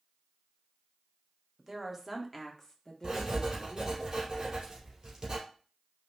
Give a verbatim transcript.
There are some acts that this show released.